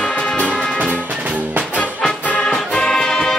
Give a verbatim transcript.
(no speech)